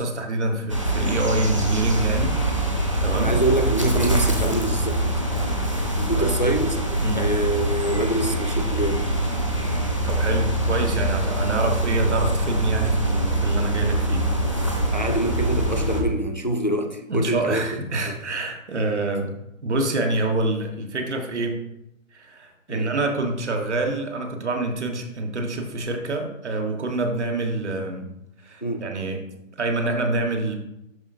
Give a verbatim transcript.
تحديدا في الاي اي انجينيرنج يعني. انا عايز اقول لك ان في نفس الكلام بالظبط. كمبيوتر ساينس بدرس ماشين ليرنينج. طب حلو كويس، يعني انا اعرف ايه تعرف تفيدني يعني في اللي انا جاي فيه. عادي ممكن انت تبقى اشطر مني، هنشوف دلوقتي. ان شاء الله. بص يعني هو الفكره في ايه، ان انا كنت شغال، انا كنت بعمل انترنشيب في شركه، وكنا بنعمل يعني ايمن ان احنا بنعمل